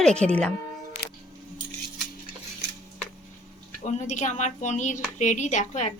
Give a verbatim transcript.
রেখে দিলাম। অন্যদিকে আমার পনির রেডি, দেখো একদম